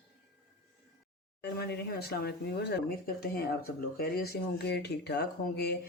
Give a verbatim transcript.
अस्सलाम वालेकुम व्यूअर्स, उम्मीद करते हैं आप सब लोग खैरियत से होंगे, ठीक ठाक होंगे।